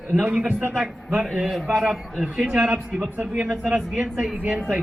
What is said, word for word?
Na uniwersytetach w, w, Arab, w świecie arabskim obserwujemy coraz więcej i więcej